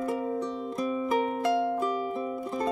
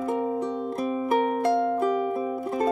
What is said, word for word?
(no speech)